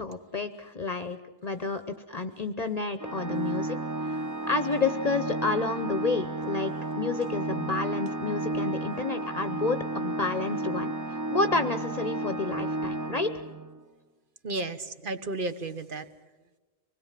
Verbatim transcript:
topic like whether it's an internet or the music. As we discussed along the way, like music is a balance, music and the internet are both a balanced one. Both are necessary for the lifetime, right? Yes, I truly agree with that.